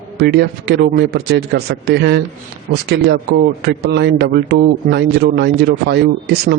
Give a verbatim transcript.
PDF के रूप में परचेज कर सकते हैं। उसके लिए आपको triple nine double two nine zero nine zero five इस नंबर